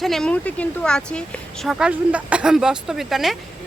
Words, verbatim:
এই মুহূর্তে কিন্তু আছি সকাল সন্ধ্যা বস্ত্র বিতানে।